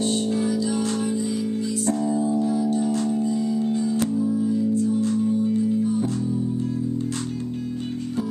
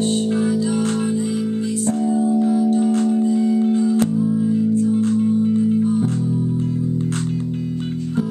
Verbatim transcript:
(no speech)